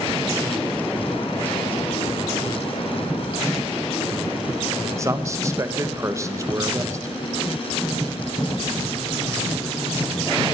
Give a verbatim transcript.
Some suspected persons were arrested.